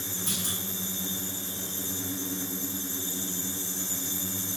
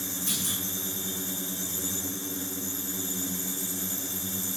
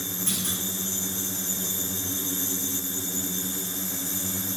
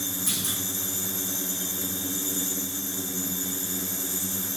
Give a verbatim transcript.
(no speech)